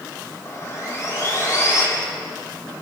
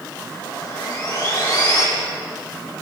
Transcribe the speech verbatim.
(no speech)